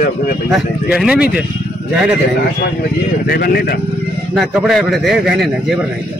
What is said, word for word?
गहने भी थे, ड्राइवर नहीं था ना, कपड़े वपड़े थे, गहने ना, जेवर नहीं थे।